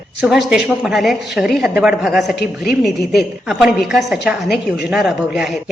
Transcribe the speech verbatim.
सुभाष देशमुख म्हणाले, शहरी हद्दवाढ भागासाठी भरीव निधी देत आपण विकासाच्या अनेक योजना राबवल्या आहेत.